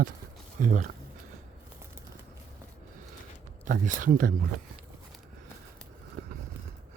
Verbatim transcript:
여기 봐. 땅이 상당히 멀어.